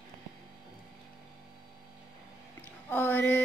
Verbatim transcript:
और